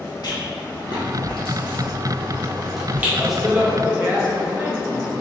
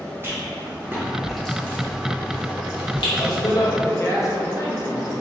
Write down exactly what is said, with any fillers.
Was wird auf dem Vers gepredigt?